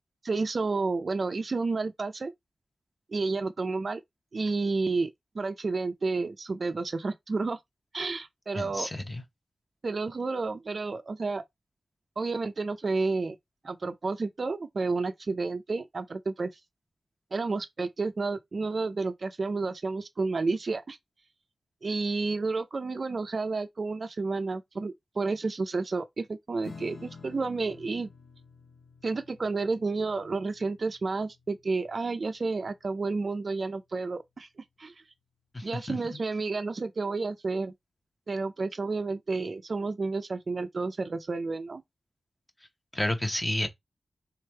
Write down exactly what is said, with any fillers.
se hizo, bueno, hice un mal pase y ella lo tomó mal y por accidente su dedo se fracturó. ¿En Pero serio? te lo juro, pero, o sea, obviamente no fue a propósito, fue un accidente. Aparte, pues éramos peques, no, nada de lo que hacíamos lo hacíamos con malicia. Y duró conmigo enojada como una semana por, por ese suceso. Y fue como de que, discúlpame. Y siento que cuando eres niño lo resientes más, de que, ay, ya se acabó el mundo, ya no puedo. Ya si no es mi amiga, no sé qué voy a hacer. Pero pues obviamente somos niños, al final todo se resuelve, ¿no? Claro que sí.